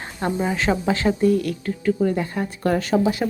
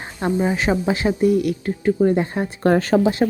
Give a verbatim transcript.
আমরা সব বাসাতেই একটু একটু করে দেখা করার, সব বাসা